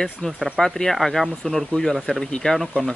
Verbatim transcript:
Es nuestra patria, hagamos un orgullo a los cervijicanos con